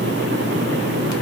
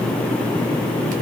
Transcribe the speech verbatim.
(no speech)